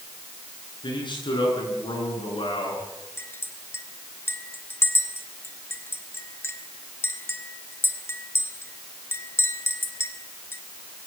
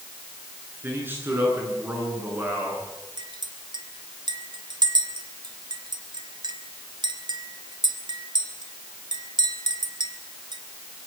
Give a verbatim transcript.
Then he stood up and groaned aloud.